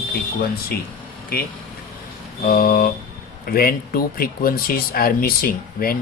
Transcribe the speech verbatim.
frequency. Okay, uh, when two frequencies are missing, when